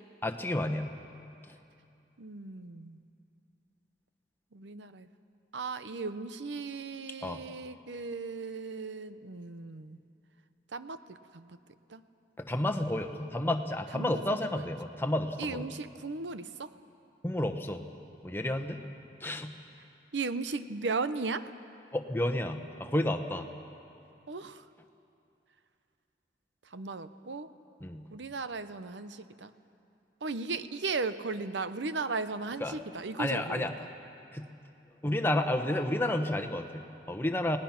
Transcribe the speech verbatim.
아티게 아니야. 음, 우리나라에서 아, 이 음식은 어. 음, 짠맛도 있고 단맛도 있다. 단맛은 거의 없어. 단맛, 아, 단맛 없다고 생각하면 돼. 이거. 단맛 없어. 이 단맛. 음식 국물 있어? 국물 없어. 뭐 예리한데? 이 음식 면이야? 어, 면이야. 아, 거의 다 왔다. 어? 단맛 없고 음. 우리나라에서는 한식이다. 어, 이게 이게 걸린다. 우리나라에서는 그러니까 한식이다. 이거 아니야, 아니야. 그, 우리나라, 아, 우리나라 음식 아닌 것 같아. 어, 우리나라